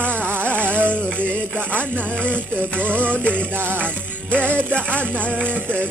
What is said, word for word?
वेद अनंत बोलिना वेद अनंत